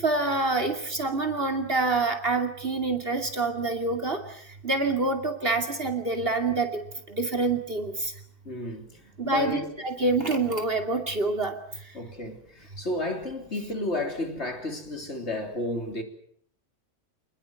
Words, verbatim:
uh, if someone want uh, have keen interest on the yoga, they will go to classes and they learn the dif- different things. Hmm. By this, By I came to know about yoga. okay, so I think people who actually practice this in their home, they